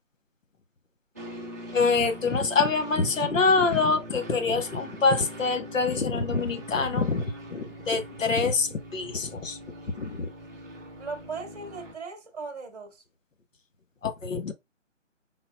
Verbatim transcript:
Eh, tú nos habías mencionado que querías un pastel tradicional dominicano de tres pisos. ¿Lo puedes ir de tres o de dos? Ok,